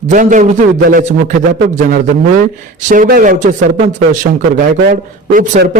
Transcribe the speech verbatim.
जनजागृती विद्यालयाचे मुख्याध्यापक जनार्दन मुळे, शेवगाव गावचे सरपंच शंकर गायकवाड, उपसरपंच